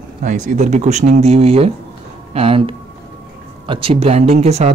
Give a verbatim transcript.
nice, इधर भी cushioning दी हुई है एंड अच्छी ब्रांडिंग के साथ